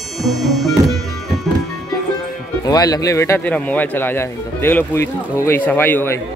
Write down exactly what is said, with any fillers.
Mobile रख ले बेटा, तेरा मोबाइल चला जाए। देख लो पूरी हो गई, सफाई हो गई।